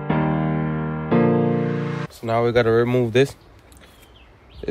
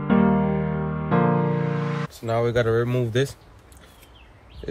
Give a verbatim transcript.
So now we got to remove this.